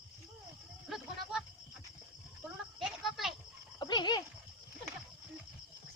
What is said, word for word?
Lu tuh aku. Tolong nak. Jadi koplay. Koplay ni.